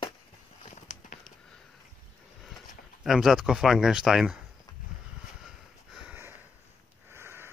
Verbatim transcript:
M Z Frankenstein.